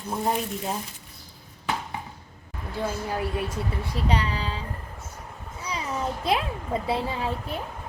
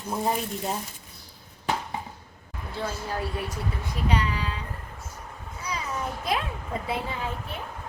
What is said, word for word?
મંગાવી દીધા. જો અહીંયા આવી ગઈ છે તૃષિકા. હાય કે બધાને હાય કે